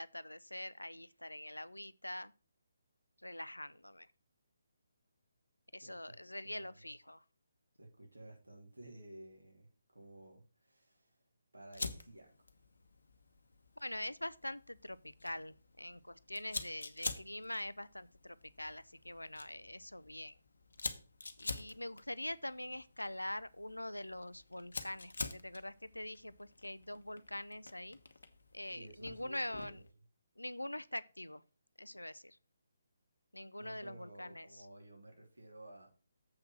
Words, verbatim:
atardecer, ahí estar en el agüita, relajándome. Eso se sería lo fijo. Se escucha bastante como paradisíaco. Bueno, es bastante tropical. En cuestiones de, de clima es bastante tropical, así que bueno, eso bien. Y me gustaría también escalar uno de los volcanes. ¿Te acuerdas que te dije pues que hay dos volcanes ahí? Eh, ninguno, ninguno está activo, eso iba a decir. Ninguno no, de los volcanes. Como yo me refiero a